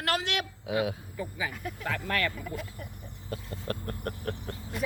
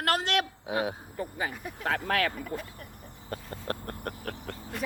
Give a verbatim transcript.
นมดิจุกไงตายแม่